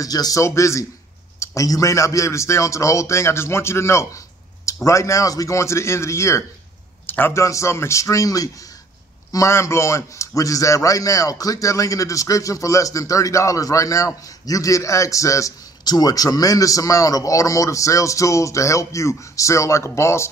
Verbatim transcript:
is just so busy and you may not be able to stay on to the whole thing. I just want you to know right now, as we go into the end of the year, I've done something extremely mind-blowing, which is that right now, click that link in the description. For less than thirty dollars right now, you get access to a tremendous amount of automotive sales tools to help you sell like a boss.